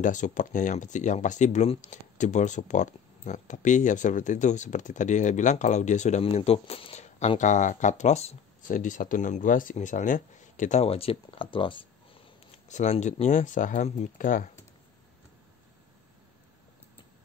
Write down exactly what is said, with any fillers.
udah supportnya, yang pasti yang pasti belum jebol support. Nah, tapi ya seperti itu, seperti tadi saya bilang, kalau dia sudah menyentuh angka cut loss di seratus enam puluh dua misalnya, kita wajib cut loss. Selanjutnya saham Mika.